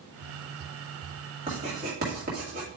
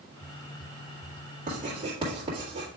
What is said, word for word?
(no speech)